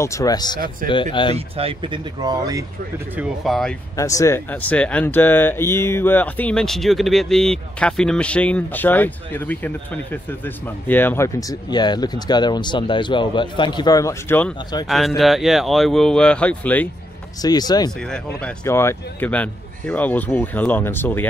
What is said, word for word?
Ultra-esque. That's it, but, bit um, V-type, bit Integrale, bit of two oh five. That's it, that's it. And uh, are you, uh, I think you mentioned you were going to be at the Caffeine and Machine that's show? Right. Yeah, the weekend of twenty-fifth of this month. Yeah, I'm hoping to, yeah, looking to go there on Sunday as well. But thank you very much, John. That's right. And uh, yeah, I will uh, hopefully see you soon. See you there, all the best. All right, good man. Here I was walking along and saw the